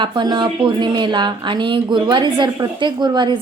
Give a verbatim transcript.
आपण पौर्णिमेला आणि गुरुवारी जर प्रत्येक गुरुवारी